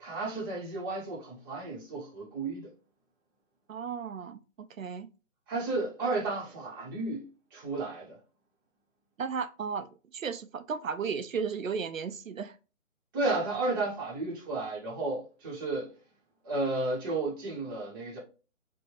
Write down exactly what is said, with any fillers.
它是在 E Y 做 compliance 做合规的。哦 ，OK。它是二大法律出来的。那它哦，确实法跟法规也确实是有点联系的。对啊，它二大法律出来，然后就是呃就进了那个叫